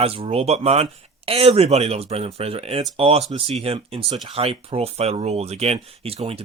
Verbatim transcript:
as Robot Man. Everybody loves Brendan Fraser, and it's awesome to see him in such high-profile roles. Again, he's going to